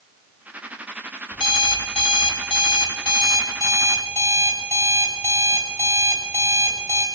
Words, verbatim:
(no speech)